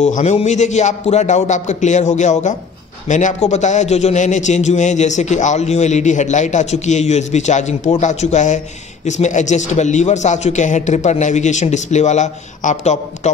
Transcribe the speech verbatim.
तो हमें उम्मीद है कि आप पूरा डाउट आपका क्लियर हो गया होगा। मैंने आपको बताया जो जो नए नए चेंज हुए हैं, जैसे कि ऑल न्यू एलईडी हेडलाइट आ चुकी है, यूएसबी चार्जिंग पोर्ट आ चुका है, इसमें एडजस्टेबल लीवर्स आ चुके हैं, ट्रिपर नेविगेशन डिस्प्ले वाला आप टॉप टॉप